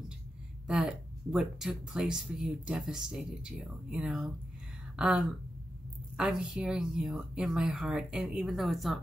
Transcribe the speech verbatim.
that what took place for you devastated you, you know. Um, I'm hearing you in my heart, and even though it's not